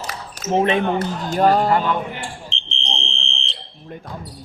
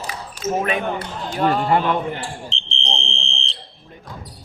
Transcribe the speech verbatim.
冇理冇意義咯。冇理打冇意義。